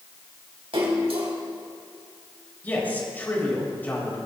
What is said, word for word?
Yes, trivial, Jonathan.